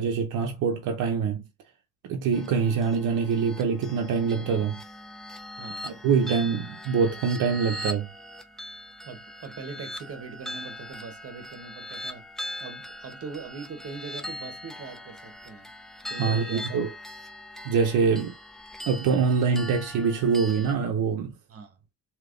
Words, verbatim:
जैसे ट्रांसपोर्ट का टाइम है, तो कि कहीं से आने-जाने के लिए पहले कितना टाइम लगता था, हाँ। अब वही टाइम बहुत कम टाइम लगता है। अब अब पहले टैक्सी का वेट करना पड़ता था, बस का वेट करना पड़ता था। अब अब तो अभी तो कई जगह तो बस भी ट्रैक कर सकते हैं। तो हाँ, ये तो जैसे अब तो ऑनलाइन टैक्सी भी शुरू हो गई ना, वो हाँ